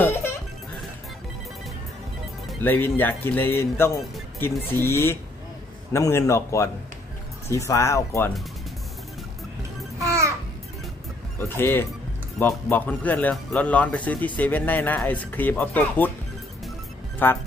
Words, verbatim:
เลยวินอยากกินเลยวินต้องกินสีน้ำเงินออกก่อนสีฟ้าออกก่อนโอเคบอกบอกเพื่อนๆเลยร้อนๆไปซื้อที่เซเว่นได้นะไอศครีมออโต้พุทฝาก